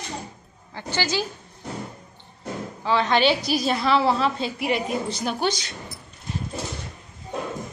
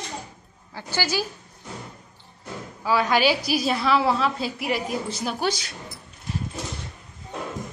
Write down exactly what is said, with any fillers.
अच्छा जी। और हर एक चीज़ यहाँ वहाँ फेंकती रहती है कुछ ना कुछ।